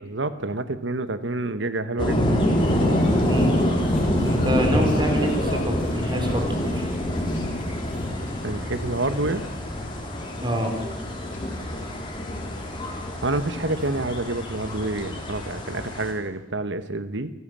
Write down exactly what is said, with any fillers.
بالظبط، رامات اتنين وتلاتين جيجا حلوة جدا. انت ناوي تعمل ايه في السيت اب من حيث برضه؟ من حيث الهاردوير اه انا مفيش حاجة تانية عايز اجيبها في الهاردوير يعني. خلاص يعني كان اخر حاجة جبتها ال اس اس دي